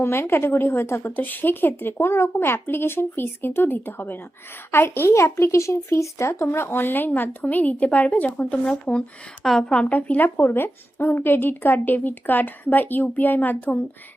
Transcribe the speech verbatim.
Woman category হয়ে থাকো তো সেক্ষেত্রে কোনো রকম অ্যাপ্লিকেশন ফিস কিন্তু দিতে হবে না। আর এই অ্যাপ্লিকেশন ফিসটা তোমরা অনলাইন মাধ্যমেই দিতে পারবে। যখন তোমরা ফোন ফর্মটা ফিল আপ করবে তখন ক্রেডিট কার্ড, ডেবিট কার্ড বা ইউপিআই মাধ্যম